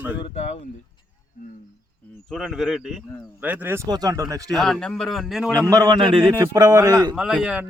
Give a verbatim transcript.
ఉంది. చూడండి వెరైటీ రైతులు వేసుకోవచ్చు అంటారు నెక్స్ట్ ఇయర్ నెంబర్ వన్. నేను నెంబర్ వన్ అండి ఇది ఫిబ్రవరి